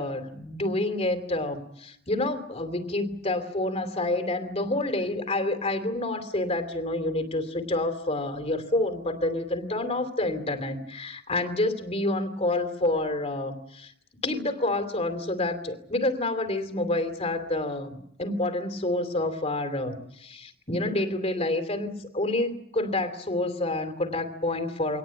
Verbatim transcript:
uh, doing it. Um, you know uh, we keep the phone aside, and the whole day, i i do not say that you know you need to switch off uh, your phone, but then you can turn off the internet and just be on call for uh, keep the calls on, so that because nowadays mobiles are the important source of our uh, you know day to day life, and it's only contact source and contact point for